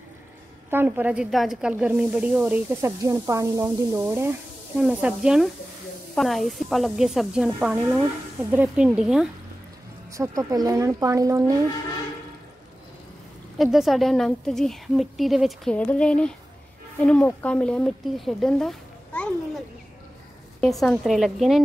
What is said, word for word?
ਤੁਹਾਨੂੰ ਪਤਾ ਜਿੱਦਾਂ ਅੱਜ ਕੱਲ੍ਹ ਗਰਮੀ ਬੜੀ ਹੋ ਰਹੀ ਕਿ ਸਬਜ਼ੀਆਂ ਨੂੰ ਪਾਣੀ ਲਾਉਣ ਦੀ ਲੋੜ ਹੈ। ਹੁਣ ਮੈਂ ਸਬਜ਼ੀਆਂ ਨੂੰ ਬਣਾਈ ਸੀ ਆਪਾਂ ਲੱਗੇ ਸਬਜ਼ੀਆਂ ਨੂੰ ਪਾਣੀ ਲਾਉਣ। ਇੱਧਰ ਭਿੰਡੀਆਂ ਸਭ ਤੋਂ ਪਹਿਲਾਂ ਇਹਨਾਂ ਨੂੰ ਪਾਣੀ ਲਾਉਂਦੇ ਹਾਂ। ਇੱਧਰ ਸਾਡੇ ਅਨੰਤ ਜੀ ਮਿੱਟੀ ਦੇ ਵਿੱਚ ਖੇਡ ਰਹੇ ਨੇ। ਇਹਨੂੰ ਮੌਕਾ ਮਿਲਿਆ ਮਿੱਟੀ 'ਚ ਖੇਡਣ ਦਾ। ਇਹ ਸੰਤਰੇ ਲੱਗੇ ਨੇ।